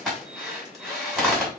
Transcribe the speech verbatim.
(no speech)